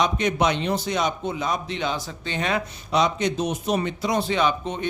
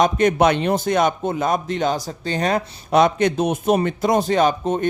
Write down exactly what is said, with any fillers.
आपके भाइयों से आपको लाभ दिला सकते हैं, आपके दोस्तों मित्रों से आपको